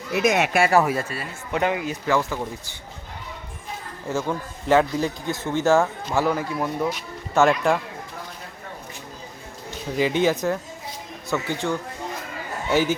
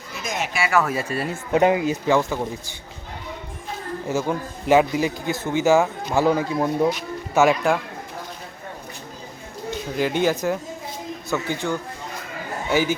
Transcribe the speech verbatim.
এটা একা একা হয়ে যাচ্ছে জানিস, ওটা আমি ব্যবস্থা করে দিচ্ছি। এই দেখুন ফ্ল্যাট দিলে কী কী সুবিধা, ভালো নাকি মন্দ, তার একটা রেডি আছে সব কিছু। এই দিক